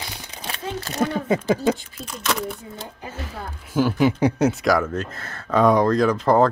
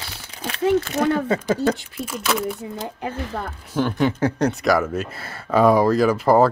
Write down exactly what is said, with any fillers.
I think one of each Pikachu is in every box. It's gotta be. Oh, we got a Paul